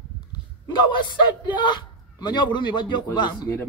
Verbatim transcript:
Nga wasadda. Manyo bulumi bwajja okuba.